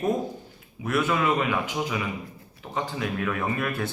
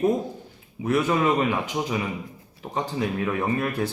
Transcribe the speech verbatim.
무효전력을 낮춰주는 똑같은 의미로 역률 계산